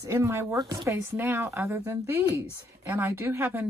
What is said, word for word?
in my workspace now other than these. And I do have a